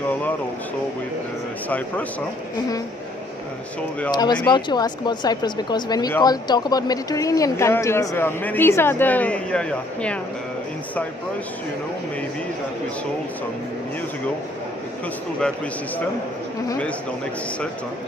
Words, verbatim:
A lot also with uh, Cyprus. Huh? Mm-hmm. uh, so there are I was many, about to ask about Cyprus because when we call, talk about Mediterranean yeah, countries, yeah, there are many, these are the... Many, yeah, yeah. yeah. Uh, in Cyprus, you know, maybe that we sold some years ago a coastal battery system mm-hmm. based on Exocet. Huh?